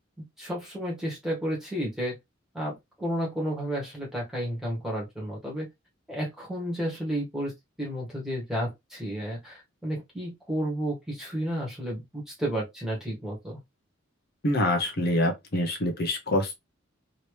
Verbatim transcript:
সবসময় চেষ্টা করেছি যে আ কোন না কোনভাবে আসলে টাকা ইনকাম করার জন্য। তবে এখন যে আসলে এই পরিস্থিতির মধ্য দিয়ে যাচ্ছি, অ্যা মানে কি করব কিছুই না আসলে বুঝতে পারছি না ঠিকমতো। না আসলে আপনি আসলে বেশ কস